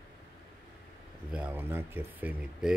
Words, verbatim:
והעונה כפה מפה.